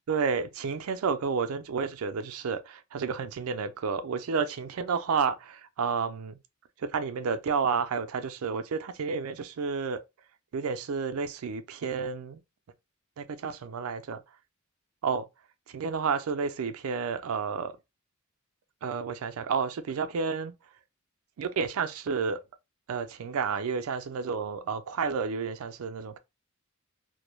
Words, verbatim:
对，《晴天》这首歌我真我也是觉得就是它是一个很经典的歌。我记得《晴天》的话，嗯，就它里面的调啊，还有它就是我记得它《晴天》里面就是有点是类似于偏那个叫什么来着？哦，《晴天》的话是类似于偏呃呃，我想想，哦，是比较偏，有点像是呃情感啊，也有点像是那种呃快乐，有点像是那种